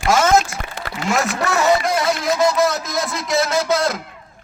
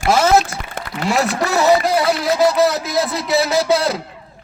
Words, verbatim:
आज मजबूर हो गए हम लोगों को आदिवासी कहने पर।